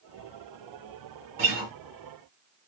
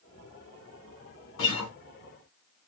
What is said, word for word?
(no speech)